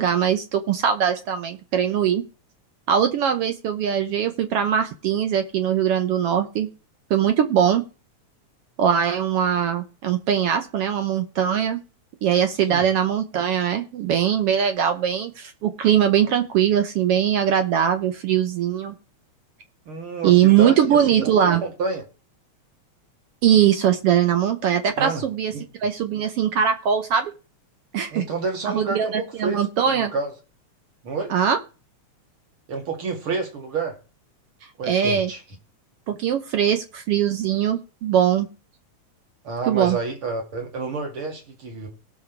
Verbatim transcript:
mas estou com saudades também, tô querendo ir. A última vez que eu viajei, eu fui para Martins, aqui no Rio Grande do Norte. Foi muito bom. Lá é, uma, é um penhasco, né? Uma montanha. E aí a cidade é na montanha, né? Bem, bem legal, bem, o clima bem tranquilo, assim, bem agradável, friozinho. Hum, e cidade, muito bonito lá. Na montanha? Isso, a cidade é na montanha. Até para ah, subir, assim, você vai subindo assim em caracol, sabe? Então deve ser um lugar um pouco fresco, na montanha. No caso. Não é? Ah? É um pouquinho fresco o lugar? É, é um pouquinho fresco, friozinho, bom. Ah, muito mas bom. Aí, uh, é no Nordeste que, que